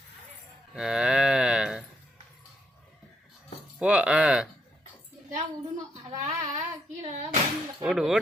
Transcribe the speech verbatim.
போ. ஆ ஓடு ஓடு.